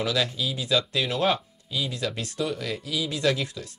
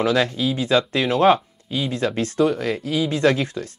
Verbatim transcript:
このね、E ビザっていうのが、E ビザビスト、えー、E ビザギフトです。